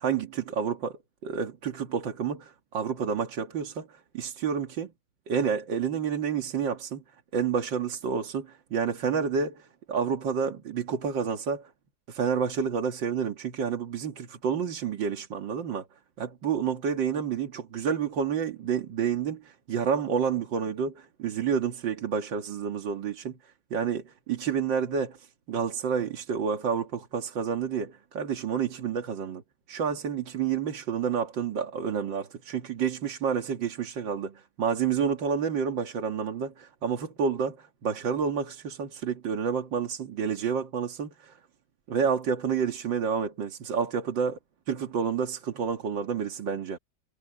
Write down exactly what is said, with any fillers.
hangi Türk Avrupa Türk futbol takımı Avrupa'da maç yapıyorsa istiyorum ki en elinden gelenin en iyisini yapsın. En başarılısı da olsun. Yani Fener de Avrupa'da bir kupa kazansa Fenerbahçeli kadar sevinirim. Çünkü yani bu bizim Türk futbolumuz için bir gelişme, anladın mı? Hep bu noktaya değinen biriyim. Çok güzel bir konuya de- değindin. Yaram olan bir konuydu. Üzülüyordum sürekli başarısızlığımız olduğu için. Yani iki binlerde Galatasaray işte UEFA Avrupa Kupası kazandı diye. Kardeşim onu iki binde kazandın. Şu an senin iki bin yirmi beş yılında ne yaptığın da önemli artık. Çünkü geçmiş maalesef geçmişte kaldı. Mazimizi unutalım demiyorum başarı anlamında. Ama futbolda başarılı olmak istiyorsan sürekli önüne bakmalısın, geleceğe bakmalısın ve altyapını geliştirmeye devam etmelisin. Mesela altyapıda Türk futbolunda sıkıntı olan konulardan birisi bence.